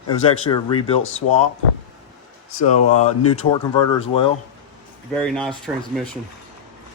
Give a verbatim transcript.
It was actually a rebuilt swap. So uh, new torque converter as well. Very nice transmission.